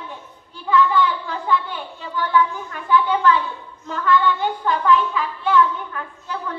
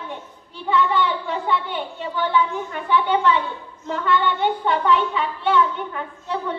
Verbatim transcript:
বিধাতার প্রসাদে কেবল আমি হাসাতে পারি। মহারাজের সভায় থাকলে আমি হাসতে ভুলে